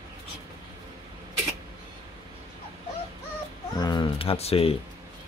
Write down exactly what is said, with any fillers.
Hmm, let's see.